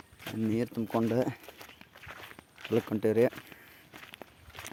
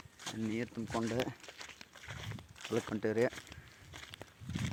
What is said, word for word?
ನೀರು ತುಂಬಿಕೊಂಡು ಹೊಲಕ್ಕೆ ಹೊಂಟೇವ್ರಿ.